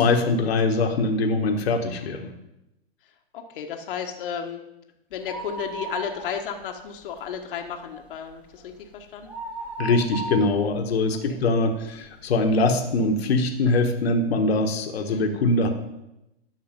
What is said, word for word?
zwei von drei Sachen in dem Moment fertig werden. Okay, das heißt, ähm, wenn der Kunde die alle drei Sachen hast, musst du auch alle drei machen. War habe ich das richtig verstanden? Richtig, genau. Also, es gibt Okay. da so ein Lasten und Pflichtenheft nennt man das. Also, der Mhm. Kunde